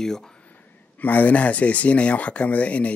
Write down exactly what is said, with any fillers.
macdanahaas ay siinayaan waxa kamid ah inay